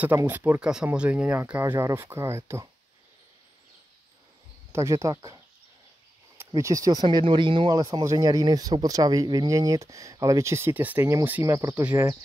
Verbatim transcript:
se tam úsporka samozřejmě, nějaká žárovka, je to. Takže tak. Vyčistil jsem jednu rýnu, ale samozřejmě rýny jsou potřeba vyměnit, ale vyčistit je stejně musíme, protože